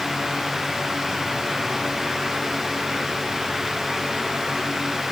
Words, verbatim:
(no speech)